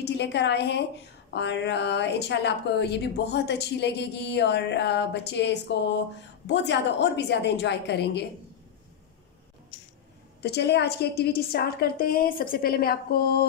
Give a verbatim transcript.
लेकर आए हैं और इंशाल्लाह आपको ये भी बहुत अच्छी लगेगी और बच्चे इसको बहुत ज़्यादा और भी ज़्यादा एंजॉय करेंगे। तो चलिए आज की एक्टिविटी स्टार्ट करते हैं। सबसे पहले मैं आपको